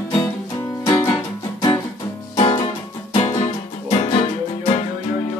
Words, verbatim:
(no speech)